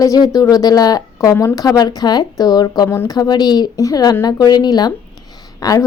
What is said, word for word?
যেহেতু রোদেলা কমন খাবার খায় তো ওর কমন খাবারই রান্না করে নিলাম। আর